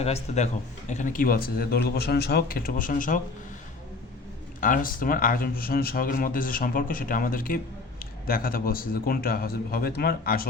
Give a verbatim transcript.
guys তো দেখো এখানে কি বলছে যে দৈর্ঘ্য প্রসারণ সহগ, ক্ষেত্র প্রসারণ সহগ আর হচ্ছে তোমার আয়তন প্রসারণ সহগের মধ্যে যে সম্পর্ক সেটা আমাদেরকে দেখাতে বলছে যে কোনটা হবে তোমার আসল